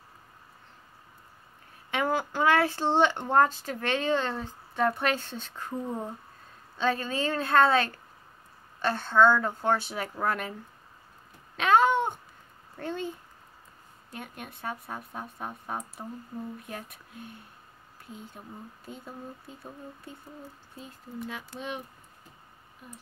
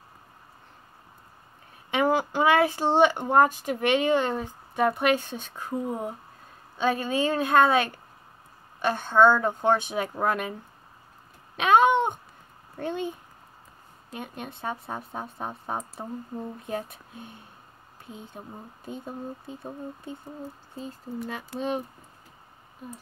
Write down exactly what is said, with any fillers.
And when I watched the video, it was that place was cool. Like, they even had like a herd of horses like running. No, really? Yeah, yeah. Stop, stop, stop, stop, stop. Don't move yet. Please don't move. Please don't move. Please don't move. Please don't move. Please do not move.